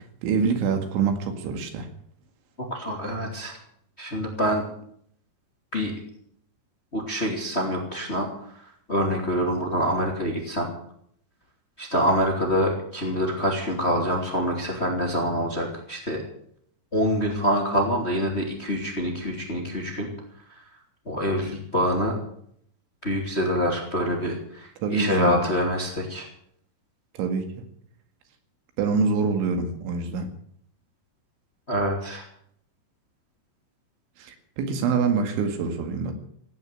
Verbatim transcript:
Bir evlilik hayatı kurmak çok zor işte. Çok zor, evet. Şimdi ben bir uçuşa gitsem yurt dışına, örnek veriyorum buradan Amerika'ya gitsem, işte Amerika'da kim bilir kaç gün kalacağım, sonraki sefer ne zaman olacak, işte on gün falan kalmam da yine de iki üç gün, iki üç gün, iki üç gün o evlilik bağını büyük zedeler böyle bir Tabii iş ki. hayatı ve meslek. Tabii ki. Ben onu zor oluyorum o yüzden. Evet. Peki sana ben başka bir soru sorayım ben.